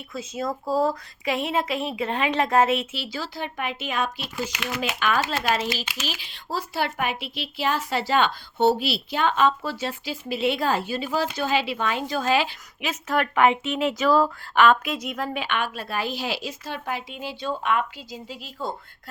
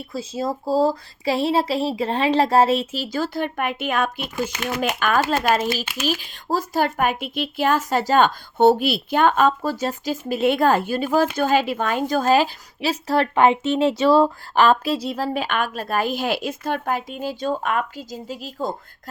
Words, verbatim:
खुशियों को कहीं न कहीं ग्रहण लगा रही थी, जो थर्ड पार्टी आपकी खुशियों में आग लगा रही थी, उस थर्ड पार्टी की क्या सज़ा होगी, क्या आपको जस्टिस मिलेगा। यूनिवर्स जो है, डिवाइन जो है, इस थर्ड पार्टी ने जो आपके जीवन में आग लगाई है, इस थर्ड पार्टी ने जो आपकी ज़िंदगी को